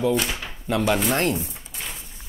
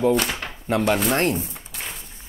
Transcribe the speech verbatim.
About number nine.